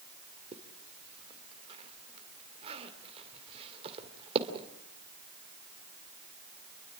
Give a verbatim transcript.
(no speech)